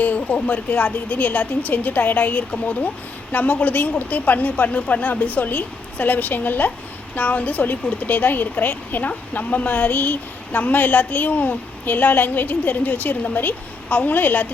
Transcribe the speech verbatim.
Homework அது இதுன்னு எல்லாத்தையும் செஞ்சு டயர்டாகி இருக்கும் போதும் நம்ம குழுதையும் கொடுத்து பண்ணு பண்ணு பண்ணு அப்படின்னு சொல்லி சில விஷயங்களில் நான் வந்து சொல்லி கொடுத்துட்டே தான் இருக்கிறேன். ஏன்னா நம்ம மாதிரி நம்ம எல்லாத்துலேயும் எல்லா லாங்குவேஜையும் தெரிஞ்சு வச்சு இருந்த மாதிரி அவங்களும் எல்லாத்தையும்